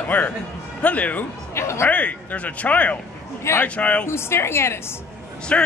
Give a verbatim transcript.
Where? Hello. Hello. Hey, there's a child. Yeah. Hi, child. Who's staring at us?